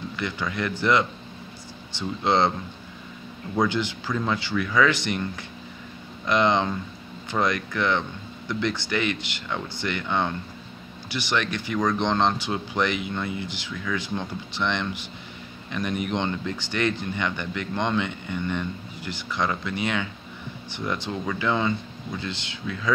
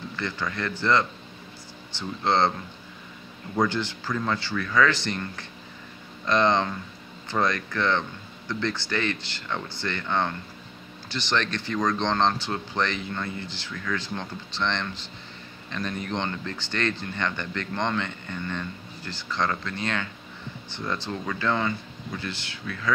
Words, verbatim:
lift our heads up. So um, we're just pretty much rehearsing um, for like um, the big stage, I would say. Um, just like if you were going on to a play, you know, you just rehearse multiple times, and then you go on the big stage and have that big moment, and then you just caught up in the air. So that's what we're doing. We're just rehearsing.